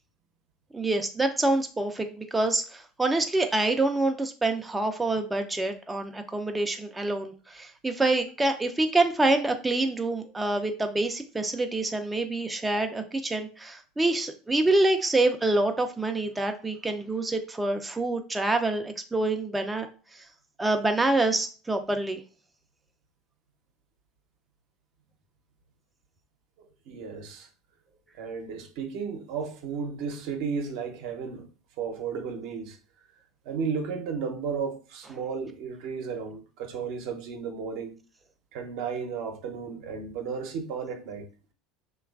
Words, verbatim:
Yes, that sounds perfect because honestly, I don't want to spend half our budget on accommodation alone. If I can, if we can find a clean room uh, with the basic facilities and maybe shared a kitchen, we s- we will like save a lot of money that we can use it for food, travel, exploring Bana- uh, Banaras properly. Yes. And speaking of food, this city is like heaven for affordable meals. I mean, look at the number of small eateries around. Kachori sabzi in the morning, thandai in the afternoon, and Banarsi pan at night.